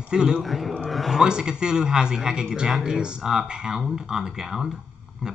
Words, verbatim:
Cthulhu. The voice of Cthulhu has a Hecagigantes uh, pound on the ground.